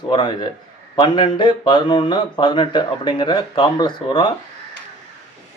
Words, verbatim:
உரம் இது. பன்னெண்டு பதினொன்று பதினெட்டு அப்படிங்கிற காம்ப்ளெக்ஸ் உரம்